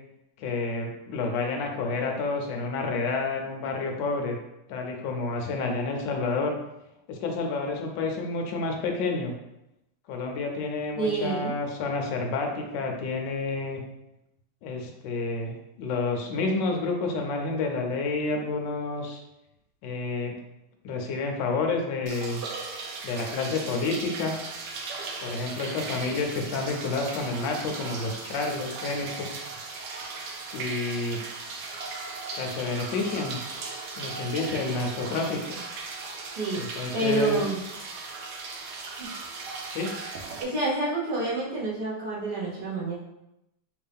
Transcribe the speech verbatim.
que los vayan a coger a todos en una redada en un barrio pobre, tal y como hacen allá en El Salvador. Es que El Salvador es un país mucho más pequeño. Colombia tiene Sí, mucha zona selvática, tiene este, los mismos grupos al margen de la ley, algunos eh, reciben favores de, de la clase política. Por ejemplo, estas familias que están vinculadas con el narco, como los Cal, los Fénixes, y pues, se benefician, lo que dice el narcotráfico. sí, pero Entonces, sí, o sea, es algo que obviamente no se va a acabar de la noche a la mañana.